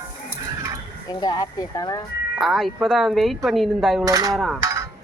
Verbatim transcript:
எங்க ஆர்த்தியை தானே ஆ இப்போதான் வெயிட் பண்ணிட்டு இருந்தா இவ்வளோ நேரம்